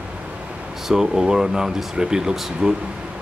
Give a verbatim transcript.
So overall now this rabbit looks good.